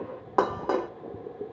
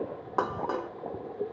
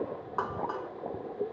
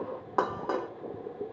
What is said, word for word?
(no speech)